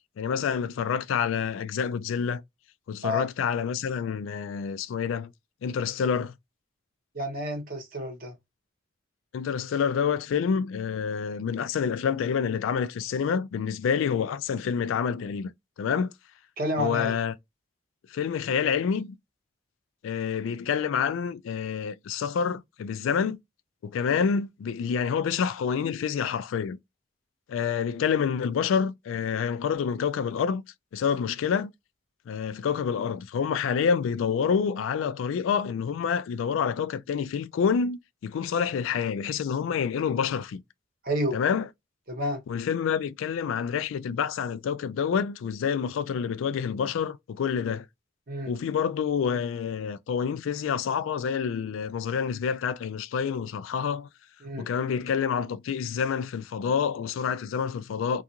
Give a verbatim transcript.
يعني مثلا اتفرجت على اجزاء جودزيلا، اه، واتفرجت على مثلا آه، اسمه ايه ده، انترستيلر. يعني ايه انترستيلر ده؟ انترستيلر دوت فيلم آه، من احسن الافلام تقريبا اللي اتعملت في السينما، بالنسبه لي هو احسن فيلم اتعمل تقريبا. تمام. اتكلم عن هو ايه؟ فيلم خيال علمي، آه، بيتكلم عن آه، السفر بالزمن، وكمان بي- يعني هو بيشرح قوانين الفيزياء حرفيا. آه، بيتكلم ان البشر آه، هينقرضوا من كوكب الارض بسبب مشكله آه، في كوكب الارض، فهم حاليا بيدوروا على طريقه ان هم يدوروا على كوكب تاني في الكون يكون صالح للحياه، بحيث ان هم ينقلوا البشر فيه. ايوه. تمام. تمام. والفيلم بقى بيتكلم عن رحله البحث عن الكوكب دوت، وازاي المخاطر اللي بتواجه البشر وكل ده. امم. وفي برضو آه، قوانين فيزياء صعبة زي النظرية النسبية بتاعت أينشتاين وشرحها. امم. وكمان بيتكلم عن تبطيء الزمن في الفضاء وسرعة الزمن في الفضاء.